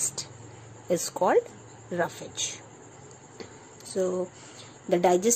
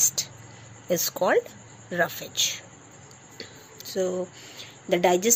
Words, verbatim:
is called roughage. So the digestive